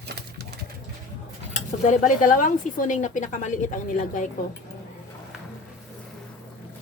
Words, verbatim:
So, bali, dalawang seasoning na pinakamaliit ang nilagay ko.